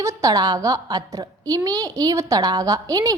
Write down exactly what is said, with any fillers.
इव तड़ाग अत्र इमे एव तड़ाग इन